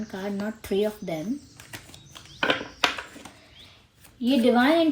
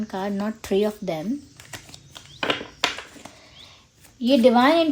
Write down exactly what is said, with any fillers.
card, not three of them. ये divine